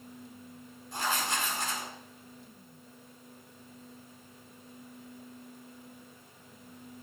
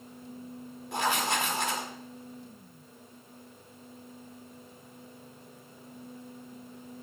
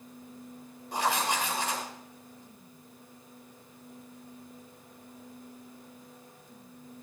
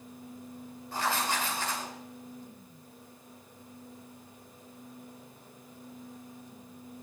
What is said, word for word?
(no speech)